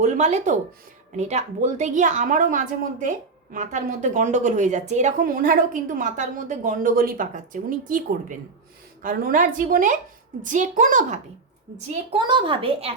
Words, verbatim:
গোলমালে তো মানে এটা বলতে গিয়ে আমারও মাঝে মধ্যে মাথার মধ্যে গন্ডগোল হয়ে যাচ্ছে, এরকম ওনারও কিন্তু মাথার মধ্যে গন্ডগোলই পাকাচ্ছে। উনি কি করবেন? কারণ ওনার জীবনে যে কোনোভাবে যে কোনোভাবে